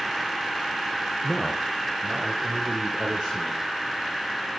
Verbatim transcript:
No, not like anybody you've ever seen.